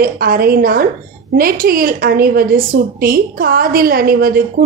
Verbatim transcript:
அரைநான், நெற்றியில் அணிவது சுட்டி, காதில் அணிவது